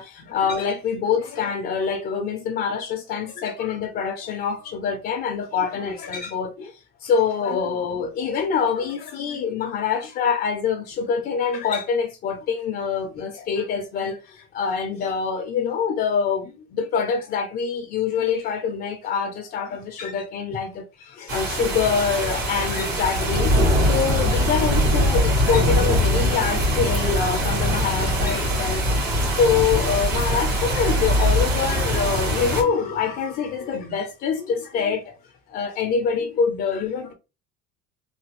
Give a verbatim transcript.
Uh, like we both stand, uh, like uh, means the Maharashtra stands second in the production of sugarcane and the cotton itself both. So even uh, we see Maharashtra as a sugarcane and cotton exporting uh, state as well. Uh, and uh, you know the the products that we usually try to make are just out of the sugarcane, like the uh, sugar and jaggery. So these are also exported on a very large scale uh, from the Maharashtra itself. So uh, Maharashtra is all over, uh, you know, I can say it is the bestest state uh, anybody could, uh, you know,